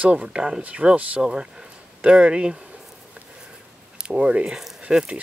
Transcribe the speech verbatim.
silver diamonds, real silver. thirty, forty, fifty,